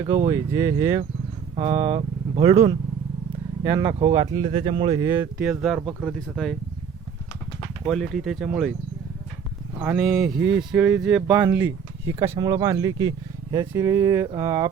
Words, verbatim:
गवई जे हे भरडून यांना खाऊ घातलेले, त्याच्यामुळे हे तेजदार बकरं दिसत आहे, क्वालिटी त्याच्यामुळे. आणि ही शेळी जे बांधली ही कशामुळे बांधली की ह्या शेळी